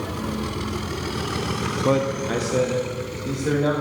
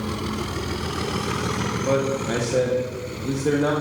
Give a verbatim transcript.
But I said, is there not